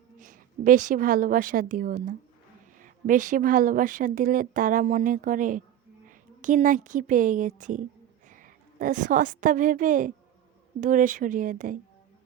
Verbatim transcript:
বেশি ভালোবাসা দিও না। বেশি ভালোবাসা দিলে তারা মনে করে কি না কি পেয়ে গেছি, সস্তা ভেবে দূরে সরিয়ে দেয়।